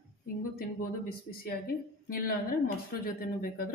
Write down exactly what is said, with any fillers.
ಹಿಂಗು ತಿನ್ಬೋದು ಬಿಸಿ ಬಿಸಿಯಾಗಿ, ಇಲ್ಲ ಅಂದರೆ ಮೊಸರು ಜೊತೆನೂ ಬೇಕಾದರೂ